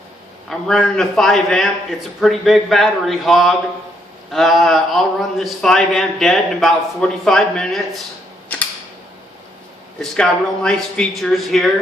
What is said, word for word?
I'm running a five amp. It's a pretty big battery hog. Uh, I'll run this five amp dead in about forty-five minutes. It's got real nice features here.